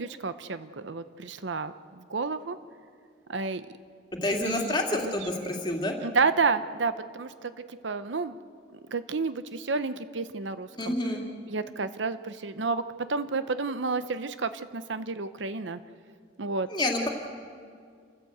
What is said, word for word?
Ключка вообще вот пришла в голову. Э, Это из иностранцев кто-то спросил, да? Да-да, да, потому что, ка типа, ну, какие-нибудь веселенькие песни на русском. Мгм. Я такая сразу про се ну, а вот потом я подумала: "Сердючка" вообще-то на самом деле Украина. Вот. Не, ну